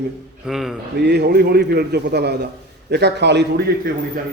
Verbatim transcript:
ਹਾਂ ਵੀ ਇਹ ਹੌਲੀ ਹੌਲੀ ਫੀਲਡ 'ਚੋਂ ਪਤਾ ਲੱਗਦਾ। ਇੱਕ ਆ ਖਾਲੀ ਥੋੜੀ ਇੱਥੇ ਹੋਣੀ ਚਾਹੀਦੀ